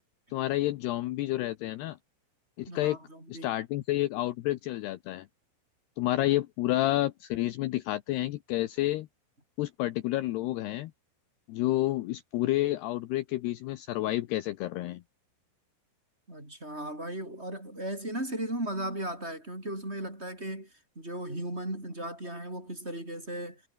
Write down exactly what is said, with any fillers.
तुम्हारा ये जॉम्बी जो रहते हैं ना, इसका हाँ एक जोम्बी। स्टार्टिंग से ही एक आउटब्रेक चल जाता है। तुम्हारा ये पूरा सीरीज में दिखाते हैं कि कैसे कुछ पर्टिकुलर लोग हैं जो इस पूरे आउटब्रेक के बीच में सरवाइव कैसे कर रहे हैं। अच्छा हाँ भाई, और ऐसी ना सीरीज में मजा भी आता है क्योंकि उसमें लगता है कि जो ह्यूमन जातियां हैं वो किस तरीके से